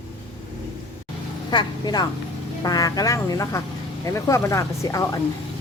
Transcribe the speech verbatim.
ค่ะพี่น้องปลากระลังนี่เนาะค่ะเห็นไหมขั้วบานนอกก็สิเอาอัน